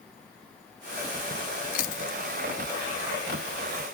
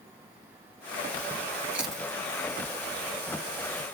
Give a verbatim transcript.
(no speech)